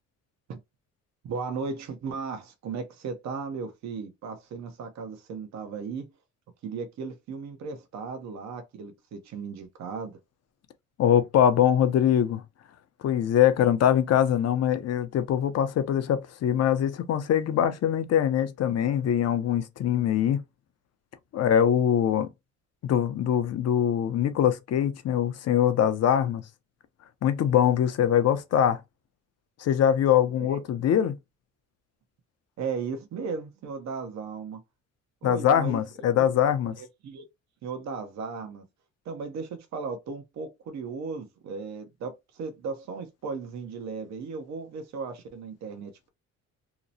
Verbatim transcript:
Boa noite, Márcio. Como é que você tá, meu filho? Passei na sua casa, você não tava aí. Eu queria aquele filme emprestado lá, aquele que você tinha me indicado. Opa, bom, Rodrigo. Pois é, cara, eu não tava em casa não, mas eu depois vou passar pra deixar pra você. Mas às vezes você consegue baixar na internet também, ver em algum stream aí. É o do, do, do Nicolas Cage, né? O Senhor das Armas. Muito bom, viu? Você vai gostar. Você já viu algum É, outro dele? é esse mesmo, Senhor das Almas. Das Oi, mas Armas? É das é Armas. Senhor das Armas. Então, mas deixa eu te falar, eu tô um pouco curioso. É, dá pra você dar só um spoilerzinho de leve aí? Eu vou ver se eu achei na internet.